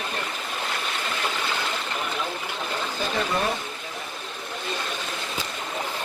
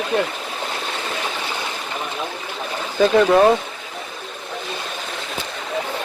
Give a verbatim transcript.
Take care, bro.